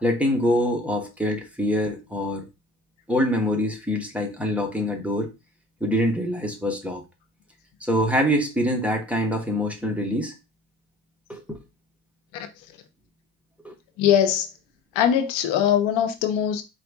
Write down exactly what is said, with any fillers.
Letting go of guilt, fear, or old memories feels like unlocking a door you didn't realize was locked. So, have you experienced that kind of emotional release? Yes, and it's uh, one of the most